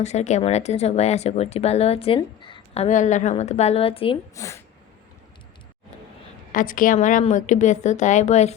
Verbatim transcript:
সংসার কেমন আছেন সবাই? আশা করছি ভালো আছেন। আমি আল্লাহর রহমতে ভালো আছি। আজকে আমার আম্মু একটু ব্যস্ত, তাই ভয়েস